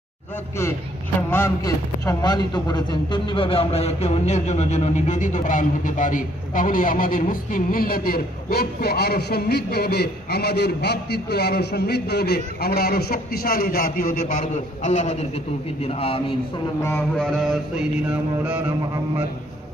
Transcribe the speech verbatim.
কে সম্মানকে সম্মানিত করেছেন, তেমনি ভাবে আমরা একে অন্যের জন্য যেন নিবেদিত প্রাণ হতে পারি। তাহলে আমাদের মুসলিম মিল্লাতের ঐক্য আরো সমৃদ্ধ হবে, আমাদের ভ্রাতৃত্ব আরো সমৃদ্ধ হবে, আমরা আরো শক্তিশালী জাতি হতে পারবো। আল্লাহ আমাদেরকে তৌফিক দিন, আমিন। সাল্লাল্লাহু আলা সাইয়্যিদিনা মাওলানা মুহাম্মদ।